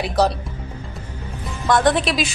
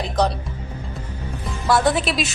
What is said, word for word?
মালদা থেকে বিশ্ব